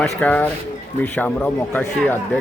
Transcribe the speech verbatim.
नमस्कार, मी शामराव मोकाशी, अध्यक्ष